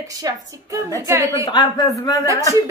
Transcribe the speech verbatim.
داكشي عرفتي كامل داكشي اللي كنت عارفه زمان داكشي